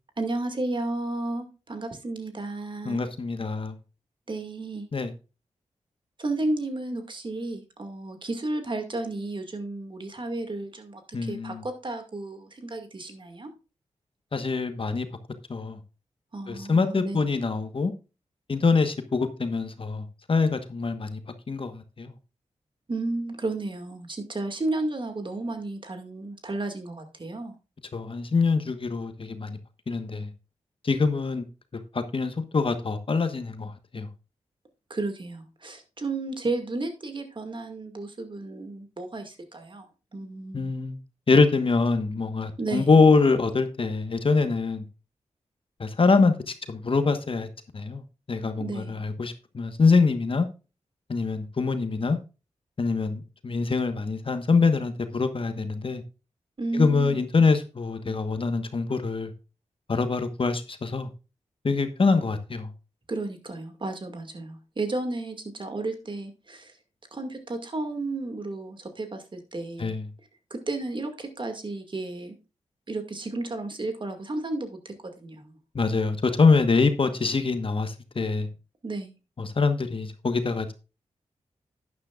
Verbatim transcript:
안녕하세요. 반갑습니다. 반갑습니다. 네. 네. 선생님은 혹시 어 기술 발전이 요즘 우리 사회를 좀 어떻게 음. 바꿨다고 생각이 드시나요? 사실 많이 바꿨죠. 그 어 네. 스마트폰이 나오고 인터넷이 보급되면서 사회가 정말 많이 바뀐 것 같아요. 음 그러네요. 진짜 십 년 전하고 너무 많이 다른 달라진 것 같아요. 그쵸. 한 십 년 주기로 되게 많이 바뀌는데 지금은 그 바뀌는 속도가 더 빨라지는 것 같아요. 그러게요. 좀 제일 눈에 띄게 변한 모습은 뭐가 있을까요? 음 음 예를 들면 뭔가 네. 정보를 얻을 때 예전에는 그 사람한테 직접 물어봤어야 했잖아요. 내가 뭔가를 네. 알고 싶으면 선생님이나 아니면 부모님이나 아니면 좀 인생을 많이 산 선배들한테 물어봐야 되는데 지금은 음. 인터넷으로 내가 원하는 정보를 바로바로 구할 수 있어서 되게 편한 것 같아요. 그러니까요. 맞아, 맞아요. 예전에 진짜 어릴 때 컴퓨터 처음으로 접해 봤을 때 네. 그때는 이렇게까지 이게 이렇게 지금처럼 쓰일 거라고 상상도 못 했거든요. 맞아요. 저 처음에 네이버 지식인 나왔을 때 네. 어 사람들이 이제 거기다가